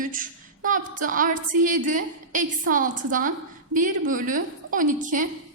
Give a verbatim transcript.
üç ne yaptı? Artı yedi eksi altıdan bir bölü on iki